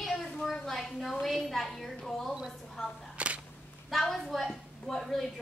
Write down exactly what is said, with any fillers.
It was more like knowing that your goal was to help them. That was what, what really drove